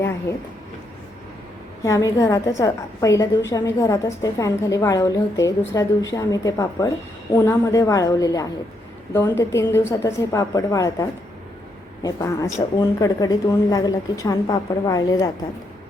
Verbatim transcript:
आहेत. हे आम्ही घरातच, पहिल्या दिवशी आम्ही घरातच ते फॅनखाली वाळवले होते. दुसऱ्या दिवशी आम्ही ते पापड उन्हामध्ये वाळवलेले आहेत. दोन ते तीन दिवसातच हे पापड वाळतात. हे पहा, असं ऊन कडकडीत ऊन लागलं की छान पापड वाळले जातात.